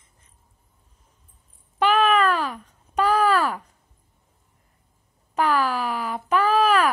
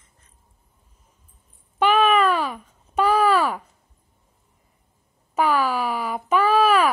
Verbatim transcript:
爸爸爸爸